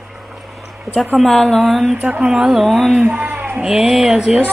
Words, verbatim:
Já come alone, já come alone. Yes, yes.